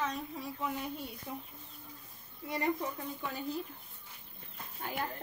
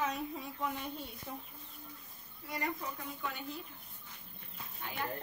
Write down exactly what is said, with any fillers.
Ay, mi conejito. Miren, foca mi conejito. Allá está.